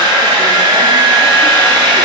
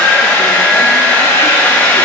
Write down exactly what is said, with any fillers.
(no speech)